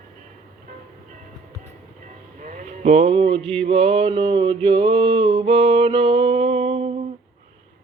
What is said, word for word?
মম জীবন যৌবন